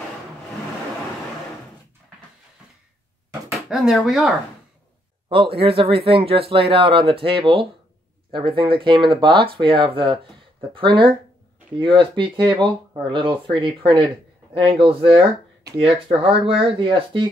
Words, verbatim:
And there we are. Well, here's everything just laid out on the table. Everything that came in the box. We have the, the printer, the U S B cable, our little three D printed angles there, the extra hardware, the S D